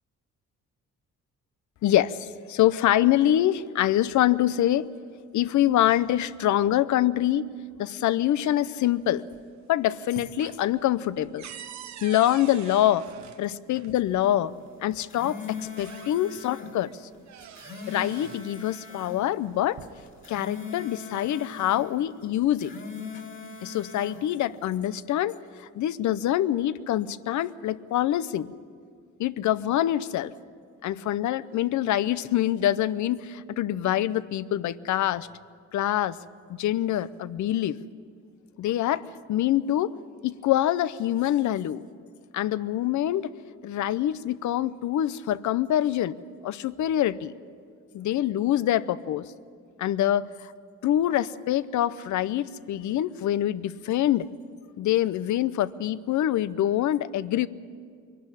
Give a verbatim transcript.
Yes. So finally, I just want to say if we want a stronger country, the solution is simple but definitely uncomfortable. Learn the law, respect the law, and stop expecting shortcuts. Right give us power, but character decide how we use it. A society that understand this doesn't need constant like policing. It govern itself. And fundamental rights mean doesn't mean to divide the people by caste, class, gender, or belief. They are meant to equal the human value. And the moment rights become tools for comparison or superiority, they lose their purpose. And the true respect of rights begin when we defend them even for people we don't agree.